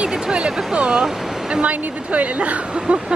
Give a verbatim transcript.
The toilet before and might need the toilet now.